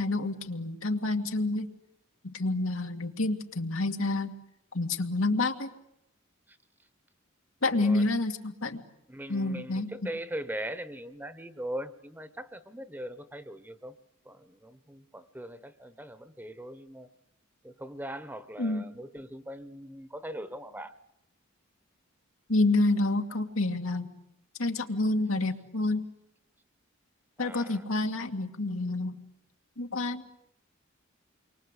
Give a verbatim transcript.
Hà Nội kiểu tham quan chơi ấy. Thường là đầu tiên thì thường hay ra quảng trường Lăng Bác ấy. Bạn đến đấy Rồi, bao giờ chưa? Bạn ừ, mình mình thì đấy. trước đây thời bé thì mình cũng đã đi rồi, nhưng mà chắc là không biết giờ nó có thay đổi nhiều không. Quảng không không quảng trường thì chắc chắc là vẫn thế thôi, nhưng mà cái không gian hoặc Ừ. là môi trường xung quanh có thay đổi không hả bạn? Nhìn nơi đó có vẻ là trang trọng hơn và đẹp hơn. Bạn có thể À, qua lại để cùng tham quan.